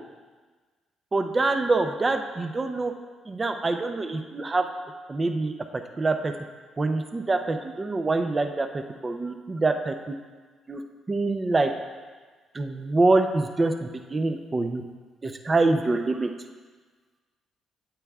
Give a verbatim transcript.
For that love, that you don't know now. I don't know if you have maybe a particular person. When you see that person, you don't know why you like that person, but when you see that person, you feel like the world is just beginning for you. The sky is your limit.